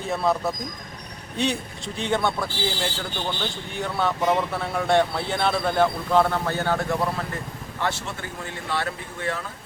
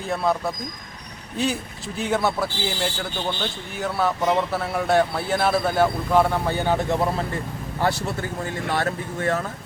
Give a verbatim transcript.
എന്ന അർത്ഥത്തിൽ ഈ ശുചീകരണ പ്രക്രിയയും ഏറ്റെടുത്തുകൊണ്ട് ശുചീകരണ പ്രവർത്തനങ്ങളുടെ മയ്യനാട് തല ഉദ്ഘാടനം മയ്യനാട് ഗവൺമെൻറ് ആശുപത്രിക്ക് മുന്നിൽ നിന്ന് ആരംഭിക്കുകയാണ്.